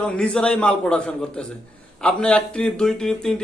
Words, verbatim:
এবং নিজেরাই মাল প্রোডাকশন করতেছে। আপনি এক ট্রিপ দুই ট্রিপ তিন